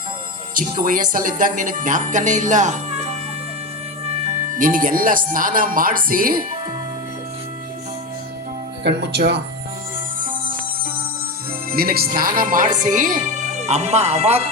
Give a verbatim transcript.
ಚಿಕ್ಕ ವಯಸ್ಸಲ್ಲಿದ್ದಾಗ ನಿನಗೆ ಜ್ಞಾಪಕನೇ ಇಲ್ಲ. ನಿನಗೆಲ್ಲ ಸ್ನಾನ ಮಾಡಿಸಿ ಕಣ್ಮುಚ್ಚ ನಿನಗೆ ಸ್ನಾನ ಮಾಡಿಸಿ ಅಮ್ಮ ಅವಾಗ